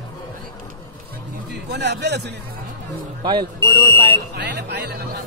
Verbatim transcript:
कोण आहे आपल्याला पायल पायल पायल पायल